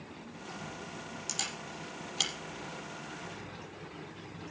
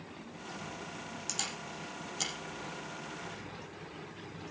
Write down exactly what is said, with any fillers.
(no speech)